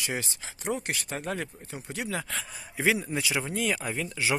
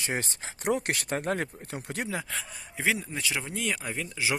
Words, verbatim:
щось трохи, ще так далі, і тому подібне, він не червоніє, а він жовтіє.